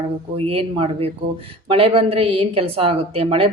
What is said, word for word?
ಮಾಡಬೇಕು, ಏನು ಮಾಡಬೇಕು, ಮಳೆ ಬಂದರೆ ಏನು ಕೆಲಸ ಆಗುತ್ತೆ, ಮಳೆ